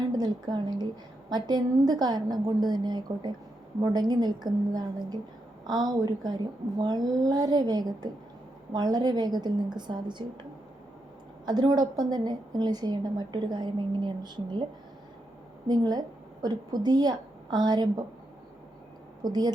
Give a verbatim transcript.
നിൽക്കുകയാണെങ്കിൽ, മറ്റെന്ത് കാരണം കൊണ്ട് തന്നെ ആയിക്കോട്ടെ മുടങ്ങി നിൽക്കുന്നതാണെങ്കിൽ ആ ഒരു കാര്യം വളരെ വേഗത്തിൽ വളരെ വേഗത്തിൽ നിങ്ങൾക്ക് സാധിച്ചു കിട്ടും. അതിനോടൊപ്പം തന്നെ നിങ്ങൾ ചെയ്യേണ്ട മറ്റൊരു കാര്യം എങ്ങനെയാണെന്ന് വെച്ചിട്ടുണ്ടെങ്കിൽ, നിങ്ങൾ ഒരു പുതിയ ആരംഭം പുതിയ